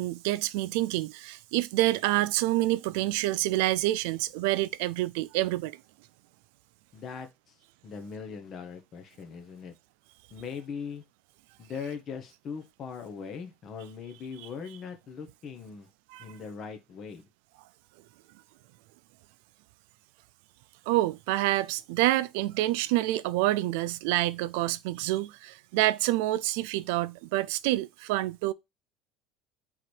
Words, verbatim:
gets me thinking if there are so many potential civilizations, where it every day, everybody. That's the million dollar question, isn't it? Maybe they're just too far away, or maybe we're not looking in the right way. Oh, perhaps they're intentionally avoiding us like a cosmic zoo. That's a more sci-fi thought, but still fun to